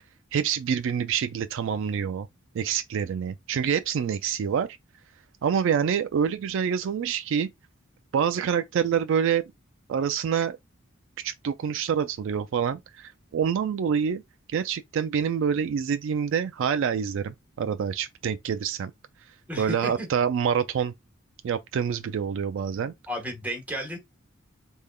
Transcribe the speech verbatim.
Hepsi birbirini bir şekilde tamamlıyor eksiklerini. Çünkü hepsinin eksiği var. Ama yani öyle güzel yazılmış ki bazı karakterler böyle arasına küçük dokunuşlar atılıyor falan. Ondan dolayı gerçekten benim böyle izlediğimde hala izlerim. Arada açıp denk gelirsem. Böyle hatta maraton yaptığımız bile oluyor bazen. Abi denk geldin.